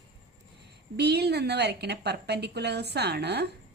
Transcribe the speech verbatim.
ബിയിൽ നിന്ന് വരയ്ക്കുന്ന പെർപെൻഡിക്കുലേഴ്സ് ആണ്